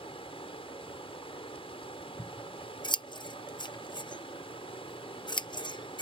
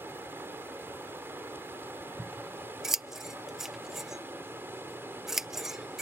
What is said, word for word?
(no speech)